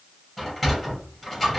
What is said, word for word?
(no speech)